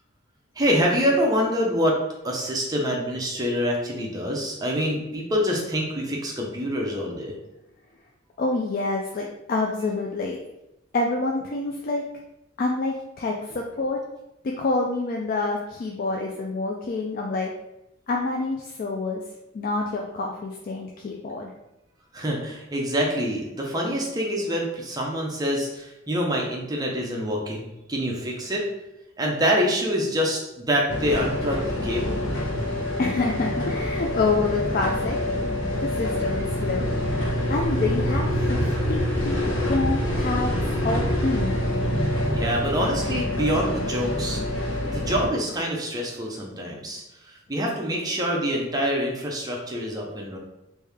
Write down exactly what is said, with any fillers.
Hey, have you ever wondered what a system administrator actually does? I mean, people just think we fix computers all day. Oh, yes, like absolutely. Everyone thinks like I'm like tech support. They call me when the keyboard isn't working. I'm like, I manage servers, not your coffee stained keyboard. Exactly. The funniest thing is when p- someone says, you know, my internet isn't working. Can you fix it? And that issue is just that they unplugged the cable. Oh, the classic. The system is slow. And they have fifty Chrome tabs open. Yeah, but honestly, beyond the jokes, the job is kind of stressful sometimes. We have to make sure the entire infrastructure is up and running.